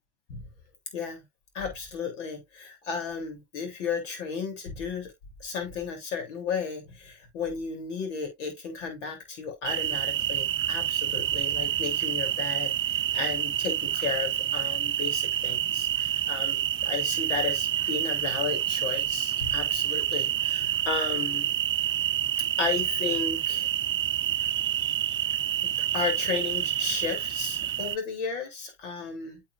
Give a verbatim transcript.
Yeah, absolutely. Um, if you're trained to do something a certain way, when you need it, it can come back to you automatically. Absolutely, like making your bed and taking care of um, basic things. Um, I see that as being a valid choice. Absolutely. Um, I think our training shifts over the years. Um,